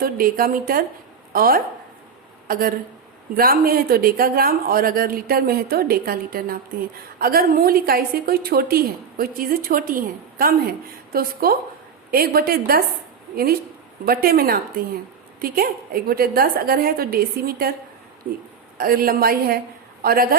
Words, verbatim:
तो डेकामीटर, और अगर ग्राम में है तो डेकाग्राम, और अगर लीटर में है तो डेका लीटर नापते हैं। अगर मूल इकाई से कोई छोटी है, कोई चीजें छोटी हैं, कम है, तो उसको एक बटे दस यानी बटे में नापते हैं। ठीक है, एक बटे दस अगर है तो डेसीमीटर लंबाई है, और अगर